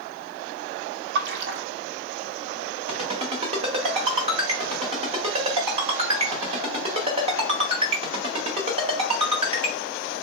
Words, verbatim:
(no speech)